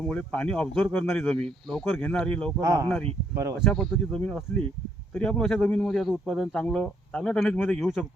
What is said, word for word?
त्यामुळे पाणी ऑब्झर्व करणारी जमीन, लवकर घेणारी, लवकर मागणारी, अशा पद्धतीची जमीन असली तरी आपण अशा जमीनमध्ये आता उत्पादन चांगलं चांगल्या टनेजमध्ये घेऊ शकतो.